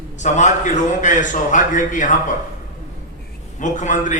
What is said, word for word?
समाज के लोगों का यह सौभाग्य है कि यहाँ पर मुख्यमंत्री